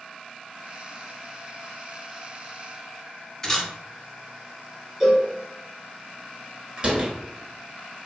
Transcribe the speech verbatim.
(no speech)